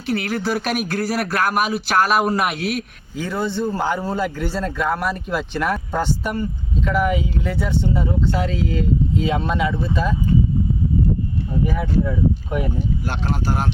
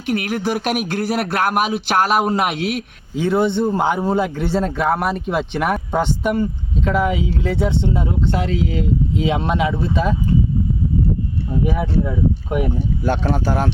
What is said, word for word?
నీళ్లు దొరకని గిరిజన గ్రామాలు చాలా ఉన్నాయి. ఈరోజు మారుమూల గిరిజన గ్రామానికి వచ్చిన ప్రస్తుతం ఇక్కడ ఈ విలేజర్స్ ఉన్నారు. ఒకసారి ఈ అమ్మని అడుగుతా. విహాట్ మీరు అడుగు కోయండి లక్కన తరా